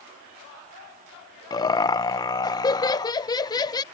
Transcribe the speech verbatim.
Uh,